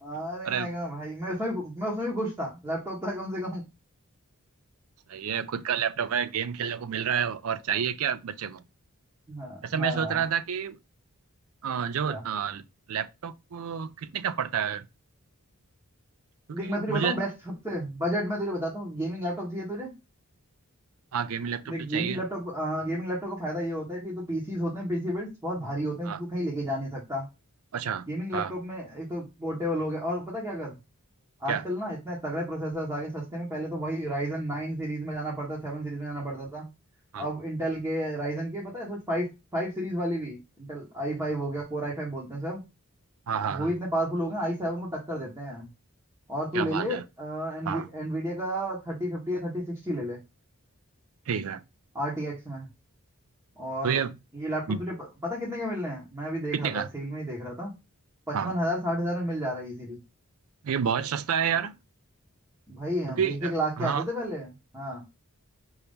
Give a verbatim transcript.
अरे अरे मैं कहा भाई मैं उसमें मैं उसमें भी खुश था, लैपटॉप था कम से कम। सही है, खुद का लैपटॉप है, गेम खेलने को मिल रहा है, और चाहिए क्या बच्चे को। हाँ वैसे मैं सोच रहा हाँ। था कि अ, जो क्या? लैपटॉप कितने का पड़ता है, देख क्योंकि मैं तुझे मुझे। बताऊँ बेस्ट सबसे बजट में तुझे बताता हूँ, गेमिंग लैपटॉप चाहिए तुझे? हाँ, गेमिंग लैपटॉप देख तो गेमिंग चाहिए। लैपटॉप गेमिंग लैपटॉप का फायदा ये होता है कि तो पीसीज होते हैं, पीसी बिल्ड्स बहुत भारी होते हैं, तू हाँ। कहीं लेके जा नहीं सकता। अच्छा। गेमिंग हाँ। लैपटॉप में एक तो पोर्टेबल हो गया, और पता क्या कर, क्या। आजकल ना इतने तगड़े प्रोसेसर्स आ गए सस्ते में। पहले तो वही राइजन नाइन सीरीज में जाना पड़ता, सेवन सीरीज में जाना पड़ता था। हाँ। अब इंटेल के राइजन के पता है सोच फाइव फाइव सीरीज वाली भी, इंटेल आई फाइव हो गया, कोर आई फाइव बोलते हैं सब, हाँ। हाँ। वो हाँ। इतने पावरफुल हो गए आई सेवन को टक्कर देते हैं। और तू क्या ले ले बात है। हाँ। एनवीडिया का थर्टी फिफ्टी या थर्टी सिक्सटी ले ले, ठीक है। आर टी एक्स में। तो और ये ये लैपटॉप तुझे प- पता कितने के मिल रहे हैं? मैं अभी देख रहा कितने था, का। सेल में ही देख रहा था, पचपन हाँ, हजार साठ हजार में मिल जा रहा है इजीली। ये बहुत सस्ता है यार। भाई हम क्योंकि एक एक लाख के आते हाँ, थे पहले। हाँ